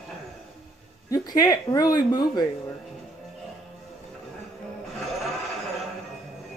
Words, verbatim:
You can't really move anywhere.